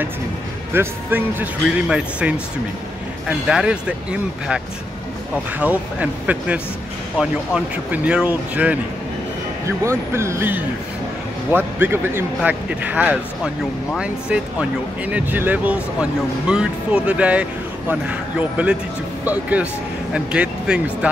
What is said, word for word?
This thing just really made sense to me, and that is the impact of health and fitness on your entrepreneurial journey. You won't believe what big of an impact it has on your mindset, on your energy levels, on your mood for the day, on your ability to focus and get things done.